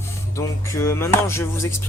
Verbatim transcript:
Donc euh, maintenant je vais vous expliquer